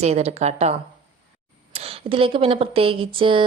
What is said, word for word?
ചെയ്തെടുക്കാം കേട്ടോ. ഇതിലേക്ക് പിന്നെ പ്രത്യേകിച്ച്